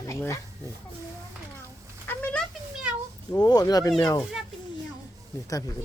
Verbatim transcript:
เห็นไหมอามิล่าเป็นแมวโอ้อามิล่าเป็นแมวนี่ถ้าผิด